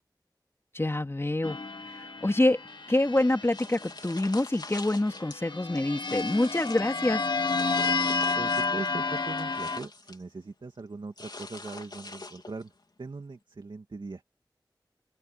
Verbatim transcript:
Ya veo. Oye, qué buena plática que tuvimos y qué buenos consejos me diste. Muchas gracias. Por supuesto, fue todo un placer. Si necesitas alguna otra cosa, sabes dónde encontrarme. Ten un excelente día.